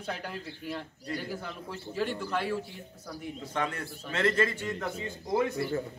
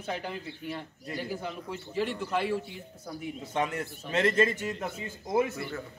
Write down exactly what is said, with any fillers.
साइटां भी विखियां लेकिन सानू कोई जेड़ी दिखाई वो चीज पसंद ही नहीं पसंद मेरी जेड़ी चीज दसी ओ ही सी